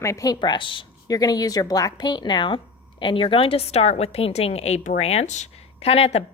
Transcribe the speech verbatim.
my paintbrush. You're going to use your black paint now, and you're going to start with painting a branch kind of at the